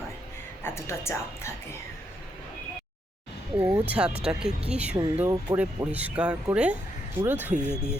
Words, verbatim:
হয়, এতটা চাপ থাকে। ও ছাদটাকে কি সুন্দর করে পরিষ্কার করে পুরো ধুইয়ে দিয়েছে।